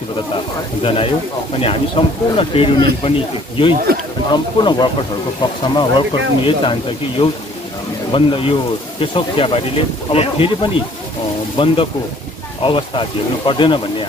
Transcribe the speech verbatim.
जनायो अनि हामी सम्पूर्ण ट्रेड युनियन पनि यही सम्पूर्ण वर्कर्सहरूको पक्षमा वर्कर पनि यही चाहन्छ कि यो बन्द यो पेसोक चियाबारीले अब फेरि पनि बन्दको अवस्था झेल्नु पर्दैन भन्ने